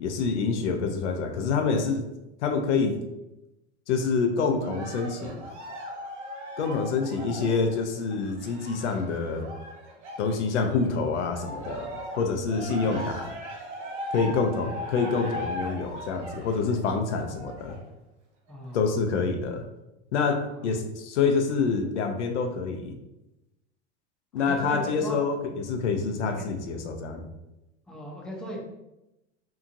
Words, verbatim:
也是允许有各自算出来，可是他们也是，他们可以就是共同申请，共同申请一些就是经济上的东西，像户头啊什么的，或者是信用卡，可以共同可以共同拥有这样子，或者是房产什么的，都是可以的。那也是，所以就是两边都可以。那他接收也是可以是他自己接收这样。哦 ，OK， 所以